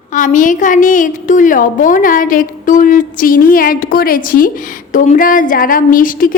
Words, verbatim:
আমি এখানে একটু লবণ আর একটু চিনি অ্যাড করেছি। তোমরা যারা মিষ্টি